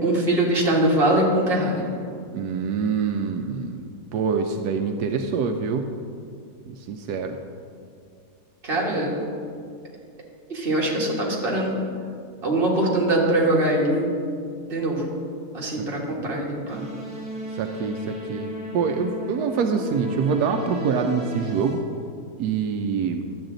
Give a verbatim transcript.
um filho de Stardew Valley com Terraria. Hum, pô, isso daí me interessou, viu? Sincero. Cara, enfim, eu acho que eu só tava esperando alguma oportunidade pra jogar ele de novo, assim, pra comprar ele, tá? Saquei, saquei. Pô, eu, eu vou fazer o seguinte, eu vou dar uma procurada nesse jogo e